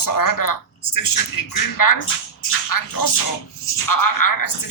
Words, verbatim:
So another station in Greenland, and also uh, another station